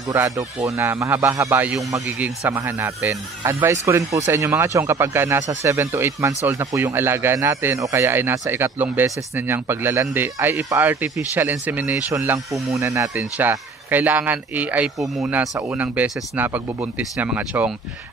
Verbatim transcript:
sigurado po na mahaba-haba yung magiging samahan natin. Advice ko rin po sa inyo mga chong, kapag ka nasa seven to eight months old na po yung alaga natin o kaya ay nasa ikatlong beses na niyang paglalandi, ay ipa-artificial insemination lang po muna natin siya. Kailangan A I po muna sa unang beses na pagbubuntis niya mga chong.